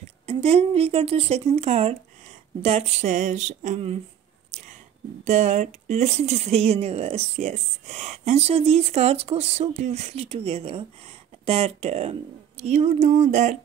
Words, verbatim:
And then we got the second card that says, um, that listen to the universe, yes. And so these cards go so beautifully together that um, you know that